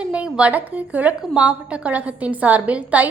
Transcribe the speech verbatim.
சென்னை வடக்கு கிழக்கு மாவட்ட கழகத்தின் சார்பில் தை